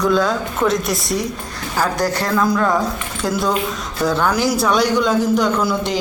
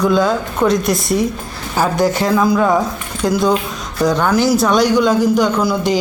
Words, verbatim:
গুলা করিতেছি। আর দেখেন আমরা কিন্তু রানিং জ্বালাইগুলা কিন্তু এখনো দিই